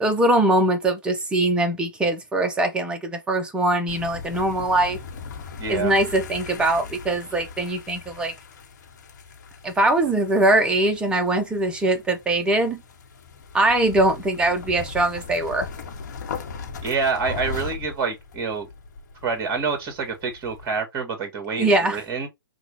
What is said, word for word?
those little moments of just seeing them be kids for a second, like in the first one, you know, like a normal life, yeah. is nice to think about, because like then you think of like, if I was their age and I went through the shit that they did, I don't think I would be as strong as they were. Yeah, I, I really give like, you know, credit. I know it's just like a fictional character, but like the way it's yeah. written,